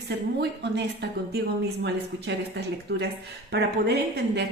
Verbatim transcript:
ser muy honesta contigo mismo al escuchar estas lecturas para poder entender